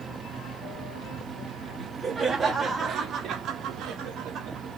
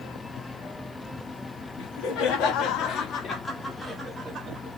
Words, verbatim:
(no speech)